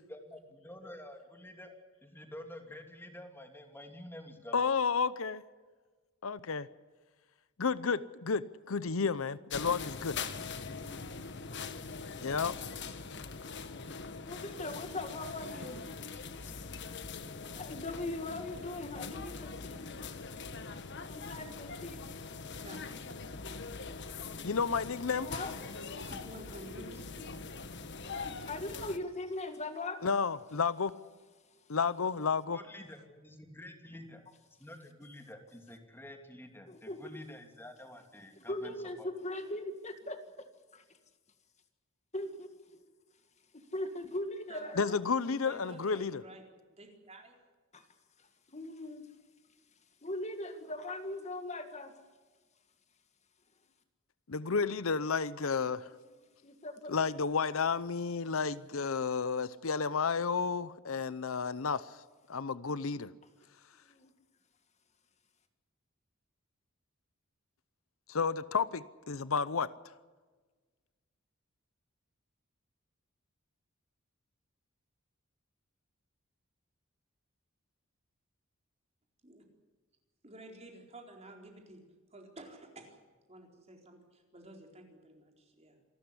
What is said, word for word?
You don't know a good leader. If you don't know a great leader, my name, my new name is Gandhi. Oh, okay. Okay. Good, good, good. Good to hear, man. The Lord is good. You know? What's up? How are you? W, how are you doing? How are you doing? You know my nickname? I don't know your nickname, but what? No, Lago. Lago, Lago. Good leader. He's a great leader. It's not a good leader. He's a great leader. The good leader is the other one, the government support. There's a good leader and a great leader. Mm. Good leader is the one who don't like us. The great leader, like uh, like the White Army, like uh, S P L M I O, and uh, N A S. I'm a good leader. So the topic is about what? Great leader. Hold on, I'll give it to you. Hold on. I wanted to say something. Bulldozer, thank you very much. Yeah.